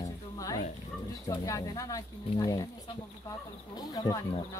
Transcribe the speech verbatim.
Tumai, tu jawab ya, na na kini saya ni sama buka kalau tu, ramai ni.